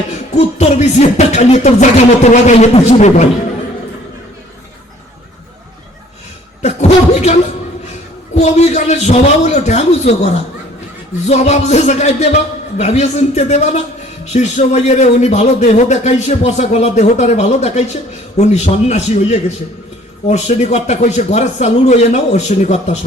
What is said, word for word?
কুত্তর বিছিয়ে টাকা নিয়ে তোর জায়গা মতো লাগাইয়ে বসে রে ভাই। তা কবি গান কবি গানের স্বভাব হলো ঢ্যামুচো করা, জবাব যে জায়গায় দেবা ভাবিয়ে চিনতে দেবা না। শীর্ষ মাইয়েরে উনি ভালো দেহ দেখাইছে, পচা গলা দেহটারে ভালো দেখাইছে, উনি সন্ন্যাসী হইয়া গেছে। অর্শনী কর্তা কইছে ঘরের চাল উড়োয়ে নাও, অর্শনী কর্তা